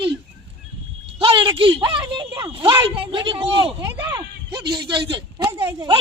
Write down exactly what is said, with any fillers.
এটা কি